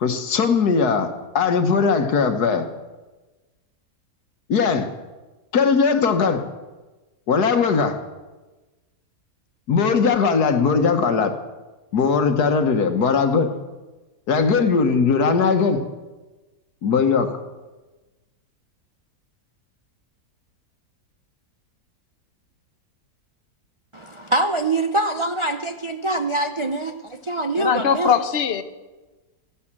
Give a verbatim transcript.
فسمي عرفنا كيف يعني كرجة توكل ولا وكا borja kalat borja kalat bor cara deh baragur lagi jurana kan banyak awak nyirka lang rancak cinta ni ada ni. Rancak proxy.